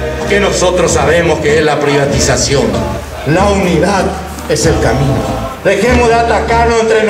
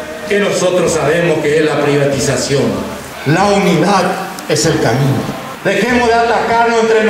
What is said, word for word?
que nosotros sabemos que es la privatización. La unidad es el camino. Dejemos de atacarnos entre nosotros.